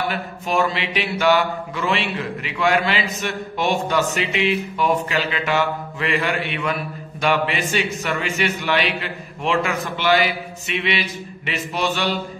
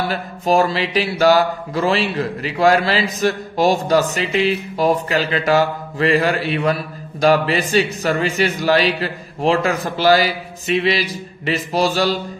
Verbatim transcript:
for meeting the growing requirements of the city of Calcutta, where even the basic services like water supply, sewage disposal,